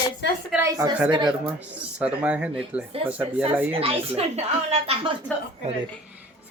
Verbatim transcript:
subscribe આ ખરેખરમાં શર્મા હે ને એટલે પાછા બિયા લાવીએ ને એટલે આવલા તા તો અરે